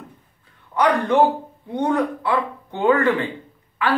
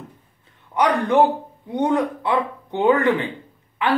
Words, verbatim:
और लोग कूल और कोल्ड में